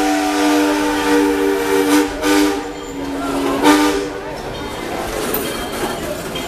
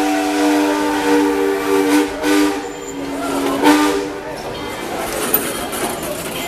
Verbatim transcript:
(no speech)